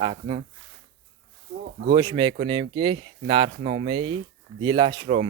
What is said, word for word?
Akno. Gosh me kunem ki narxnomeyi Dilash Roma.